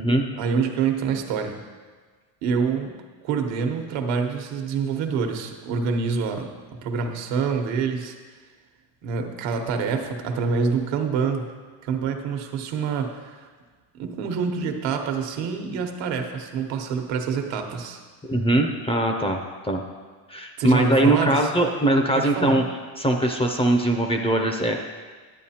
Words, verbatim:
Uhum. Aí onde que eu entro na história? Eu coordeno o trabalho desses desenvolvedores, organizo a, a programação deles, né, cada tarefa através do Kanban. Kanban é como se fosse uma, um conjunto de etapas assim e as tarefas vão passando por essas etapas. Uhum. Ah, tá, tá. Você já Mas ouviu aí no falar desse? caso, mas no caso Pode então, falar. são pessoas, são desenvolvedores, é,